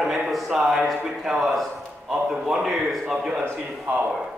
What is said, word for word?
Mental science which tell us of the wonders of your unseen power.